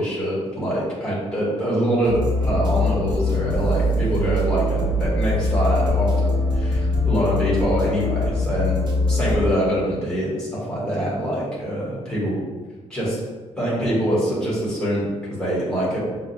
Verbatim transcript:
should, like, I th there's a lot of uh, omnivores there, like, people who have, like, a, that mixed diet often a lot of B twelve anyways, and same with uh, vitamin D and stuff like that, like, uh, people just, I think people just assume because they eat, like, a